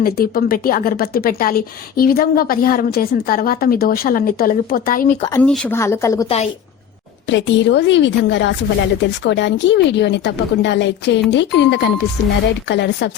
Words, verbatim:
దీపం పెట్టి అగరబత్తి పెట్టాలి. ఈ విధంగా పరిహారం చేసిన తర్వాత మీ దోషాలన్నీ తొలగిపోతాయి, మీకు అన్ని శుభాలు కలుగుతాయి. ప్రతిరోజు ఈ విధంగా రాశి ఫలాలు తెలుసుకోవడానికి వీడియోని తప్పకుండా లైక్ చేయండి. క్రింద కనిపిస్తున్న రెడ్ కలర్ సబ్స్క్రైబ్